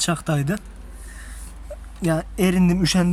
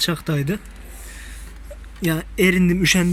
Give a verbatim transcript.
Çaktaydı. Ya erindim, üşendim.